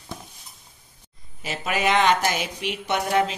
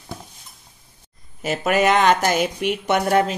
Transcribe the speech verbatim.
हे पळया आता हे पीठ पंदरा मिनट